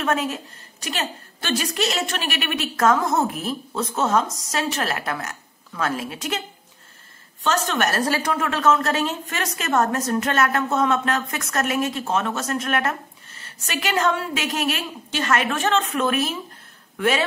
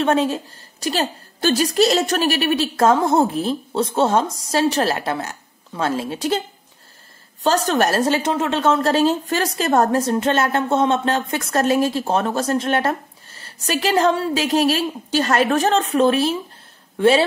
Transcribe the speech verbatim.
बनेंगे, ठीक है। तो जिसकी इलेक्ट्रोनेगेटिविटी कम होगी उसको हम सेंट्रल एटम मान लेंगे, ठीक है। First valence electron total count करेंगे, फिर उसके बाद में सेंट्रल एटम को हम अपना फिक्स कर लेंगे कि कौन होगा सेंट्रल एटम। सेकेंड हम देखेंगे कि हाइड्रोजन और फ्लोरीन वेर